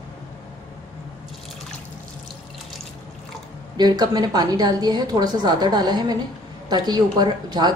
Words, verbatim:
डेढ़ कप मैंने पानी डाल दिया है, थोड़ा सा ज़्यादा डाला है मैंने ताकि ये ऊपर झाग